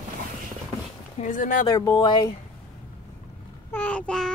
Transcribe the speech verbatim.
Here's another boy.